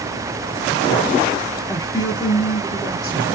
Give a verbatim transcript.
Ach, fi oedd yn, be 'di gair?